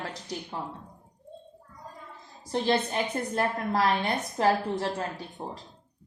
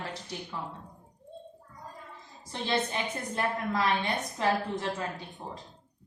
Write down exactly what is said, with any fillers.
to take common. So just x is left and minus twelve twos are twenty-four.